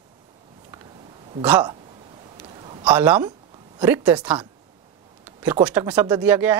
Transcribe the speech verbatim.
घ अलम रिक्त स्थान, फिर कोष्टक में शब्द दिया गया है